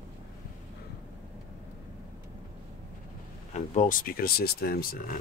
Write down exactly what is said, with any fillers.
and both speaker systems and